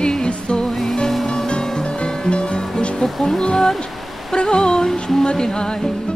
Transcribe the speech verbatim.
Os populares pregões matinais